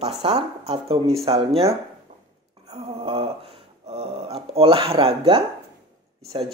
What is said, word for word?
pasar atau misalnya uh, uh, olahraga bisa